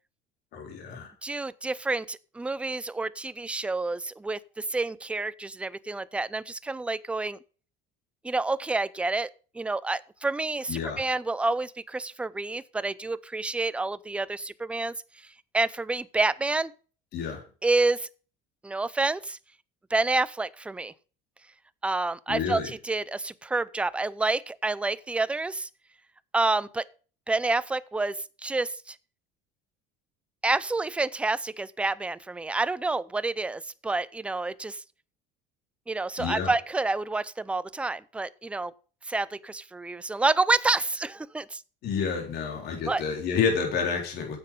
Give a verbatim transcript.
Oh, yeah. do different movies or T V shows with the same characters and everything like that, and I'm just kinda, like, going, you know, "Okay, I get it." You know, I for me, Yeah. Superman will always be Christopher Reeve, but I do appreciate all of the other Supermans, and for me, Batman Yeah. is, no offense, Ben Affleck for me. Um, I felt he Really? did a superb job. I like I like the others, um, but Ben Affleck was just absolutely fantastic as Batman for me. I don't know what it is, but, you know, it just you know, so I if I Yeah. could, I would watch them all the time, but, you know, sadly, Christopher Reeve is no longer with us. It's Yeah, no, I get but that. Yeah, he had that bad accident with